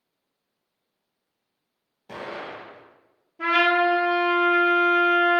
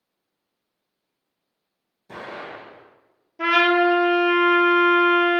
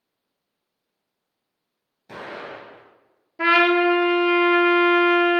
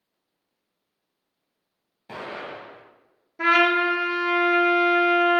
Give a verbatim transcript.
(no speech)